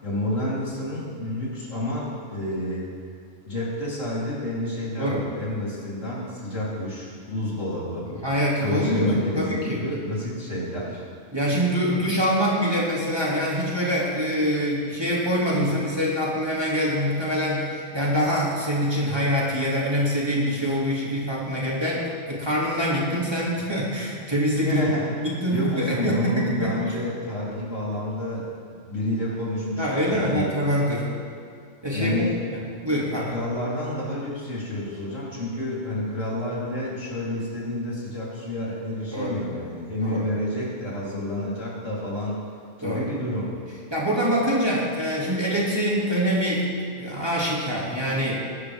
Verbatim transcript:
Ya modern insanın lüks ama e, cepte saydığı belli şeyler var. Doğru. En basitinden sıcak duş, buzdolabı, Ayakkabı, çamaşır değil mi? makinesi Tabii ki. gibi basit şeyler. Ya şimdi du- duş almak bile mesela yani hiç öyle e, şeye koymadıysan senin aklına hemen geldi muhtemelen yani daha senin için hayati ya da önemsediğin bir şey olduğu için ilk aklına geldi. Ben e, karnından gittim sen temizlikle Yok gittin. hocam ben bunu daha önce tarihi bağlamda biriyle Ha öyle konuşmuştum. mi? Ha, tamamdır. E şey mi? Yani Buyur pardon. krallardan daha lüks yaşıyoruz hocam. Çünkü hani krallar bile şöyle istediğinde sıcak suya erişemiyor. Doğru. Yani emir Doğru. verecek de hazırlanacak da falan gibi bir Doğru. durum. Ya buradan bakınca e, şimdi elektriğin önemi aşikar. Yani